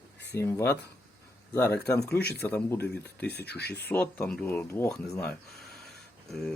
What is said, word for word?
сім ватт. Зараз як там включиться, там буде від тисячі шістсот там, до двох, не знаю.